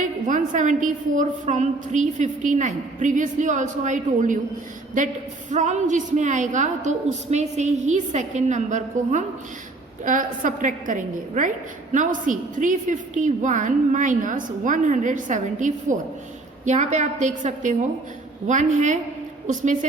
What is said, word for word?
one seventy-four from three fifty-nine. Previously also I told you that from जिसमें आएगा तो उसमें से ही सेकेंड नंबर को हम सब्ट्रैक्ट uh, करेंगे. Right now see three fifty-one minus one seventy-four. यहाँ पे आप देख सकते हो वन है, उसमें से